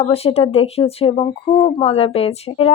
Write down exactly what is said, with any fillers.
আবার সেটা দেখেওছে এবং খুব মজা পেয়েছে। এরা